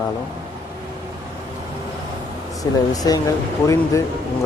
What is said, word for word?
சில விஷயங்கள் புரிந்து